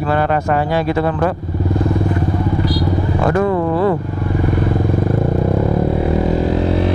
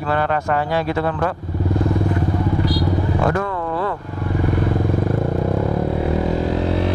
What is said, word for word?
gimana rasanya gitu kan bro. Aduh,